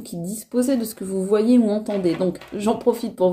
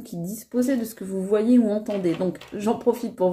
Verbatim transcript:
qui disposait de ce que vous voyez ou entendez. Donc j'en profite pour